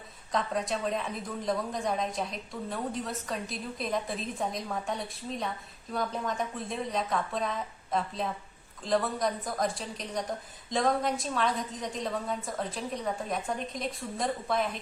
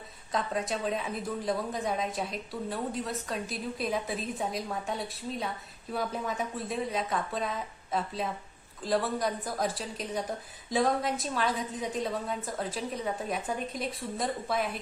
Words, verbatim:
कापराच्या वड्या आणि दोन लवंग जाडायचे आहेत. तो नऊ दिवस कंटिन्यू केला तरीही चालेल. माता लक्ष्मीला किंवा आपल्या माता कुलदेवीला कापरा आपल्या लवंगांचं अर्चन केलं जातं. लवंगांची माळ घातली जाते, लवंगांचं अर्चन केलं जातं. याचा देखील एक सुंदर उपाय आहे.